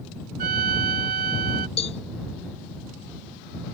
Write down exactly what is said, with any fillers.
(no speech)